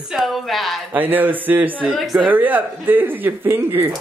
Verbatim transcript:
So bad. I know, seriously. Go like hurry up. There's your finger.